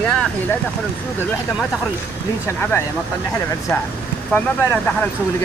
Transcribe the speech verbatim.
يا اخي لا دخلوا السوق، الوحده ما تخرج لين شمعة باية ما تطلع لها بعد ساعه، فما بالك دخل السوق.